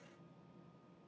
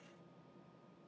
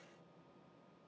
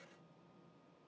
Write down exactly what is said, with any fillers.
(no speech)